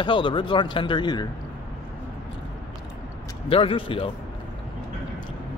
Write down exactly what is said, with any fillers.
Hell, the ribs aren't tender either. They are juicy though.